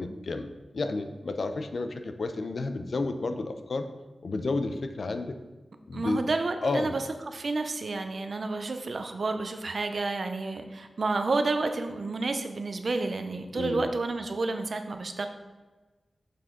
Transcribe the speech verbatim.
جامد، يعني ما تعرفيش تنامي بشكل كويس لإنها بتزوّد برضه الأفكار وبتزوّد الفكر عندِك ب ما هو ده الوقت اللي أنا آه. باثقّف فيه نَفْسي، يعني إن أنا باشوف الأخبار، باشوف حاجة يعني ما هو ده الوقت الم المناسب بالنسبة لي، لإني طول إمم. الوقت وأنا مشغولة من ساعة ما باشتغل.